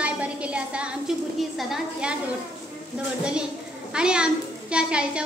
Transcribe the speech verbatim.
काय बरें केलें आसा, आमची भुरगीं सदांच याद दवरतलीं आनी आमच्या शाळेच्या